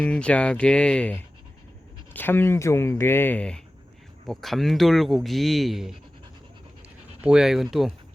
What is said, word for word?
장작에 참종개, 뭐 감돌고기, 뭐야 이건 또